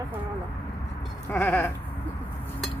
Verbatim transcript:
ของเราเหรอ